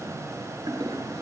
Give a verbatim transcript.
(no speech)